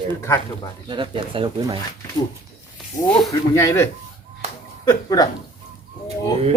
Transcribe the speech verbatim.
คือคักกับบาดแล้วก็เปลี่ยนใส่ลูกปืนใหม่โอ้ปืนมันใหญ่เลยกูดัง